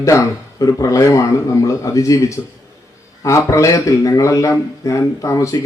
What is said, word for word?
ഇതാണ് ഒരു പ്രളയമാണ് നമ്മൾ അതിജീവിച്ചത്. ആ പ്രളയത്തിൽ ഞങ്ങളെല്ലാം ഞാൻ താമസിക്കുന്ന